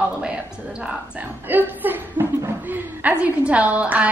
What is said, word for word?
all the way up to the top, so oops. As you can tell, I